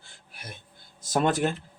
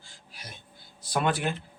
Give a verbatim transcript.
है, समझ गए।